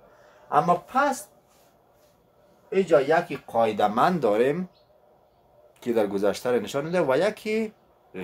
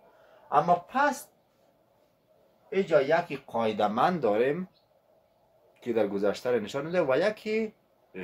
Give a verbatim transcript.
اما پس اینجا یکی قاعده من داریم که در گذشته نشان میده و یکی